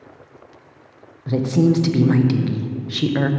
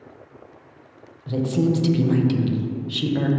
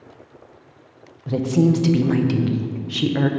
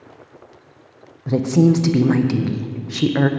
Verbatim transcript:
But it seems to be my duty, she urged.